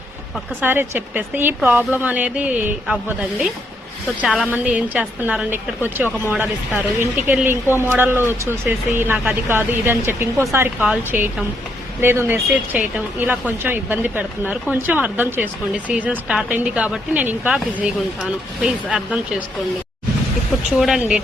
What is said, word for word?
ఒక్కసారి చెప్పేస్తే ఈ ప్రాబ్లం అనేది అవ్వదండి. సో చాలా మంది ఏం చేస్తున్నారండి, ఇక్కడికి వచ్చి ఒక మోడల్ ఇస్తారు, ఇంటికి వెళ్ళి ఇంకో మోడల్ చూసేసి నాకు అది కాదు ఇది అని చెప్పి ఇంకోసారి కాల్ చేయటం లేదు మెసేజ్ చేయటం, ఇలా కొంచెం ఇబ్బంది పెడుతున్నారు. కొంచెం అర్థం చేసుకోండి. సీజన్ స్టార్ట్ అయింది కాబట్టి నేను ఇంకా బిజీగా ఉంటాను, ప్లీజ్ అర్థం చేసుకోండి. ఇప్పుడు చూడండి